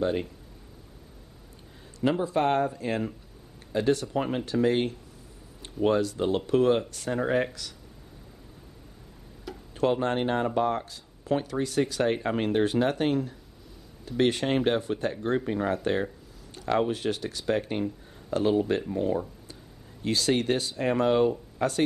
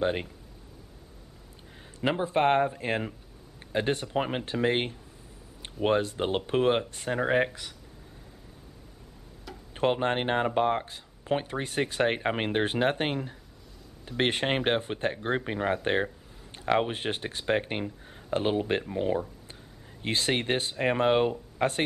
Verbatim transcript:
buddy. Number five, and a disappointment to me, was the Lapua Center X. twelve ninety-nine a box, point three six eight. I mean, there's nothing to be ashamed of with that grouping right there. I was just expecting a little bit more. You see this ammo, I see